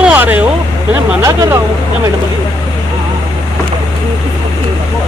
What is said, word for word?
आ रहे हो? मैंने मना कर रहा हूँ मैडम।